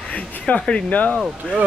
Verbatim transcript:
You already know.